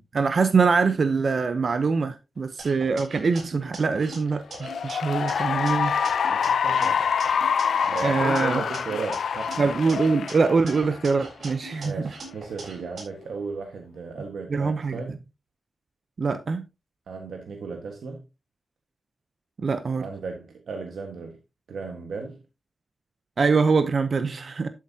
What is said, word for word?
انا حاسس ان انا عارف المعلومة، بس هو كان اديسون. لا اديسون لا، مش هو. كان مين؟ ماشي، هقول لك آه... اختيارات. طب ها. قول قول لا قول قول اختيارات ماشي. ماشي، بص يا سيدي، عندك أول واحد آه، ألبرت جرهام حاجة ده. أينشتاين. لا عندك نيكولا تسلا. لا برضه. عندك ألكسندر جراهام بيل. ايوه هو جرام بيل.